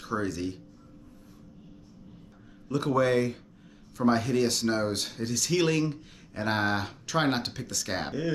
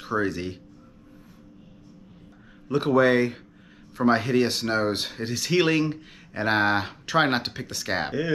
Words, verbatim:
Crazy. Look away from my hideous nose. It is healing, and uh, try not to pick the scab. Ew.